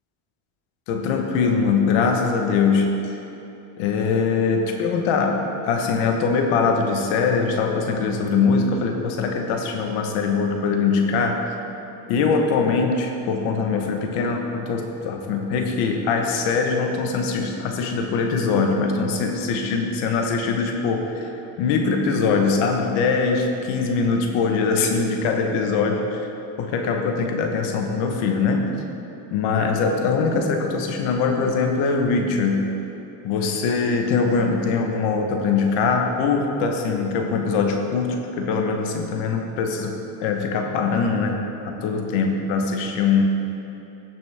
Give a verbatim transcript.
Tô tranquilo, mano, graças a Deus. É, te perguntar, assim, né? Eu tô meio parado de série, a gente tava conversando aquele dia sobre música, eu falei, pô, será que ele tá assistindo alguma série boa que eu poderia indicar? Eu, atualmente, por conta do meu filho pequeno, eu tô, tô- meio que as séries não estão sendo assis- assistidas por episódio, mas estão se- assistindo, sendo assistidas por micro episódios, sabe? Dez, quinze minutos por dia, assim, de cada episódio, porque acaba que eu tenho que dar atenção pro meu filho, né? Mas a, a única série que eu tô assistindo agora, por exemplo, é Reacher. Você tem alguma, tem alguma outra para indicar? Curta, assim, que algum episódio curto, porque pelo menos assim também não preciso é, ficar parando, né, a todo tempo para assistir um.